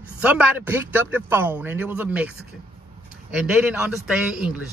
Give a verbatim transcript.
somebody picked up the phone and it was a Mexican. And they didn't understand English.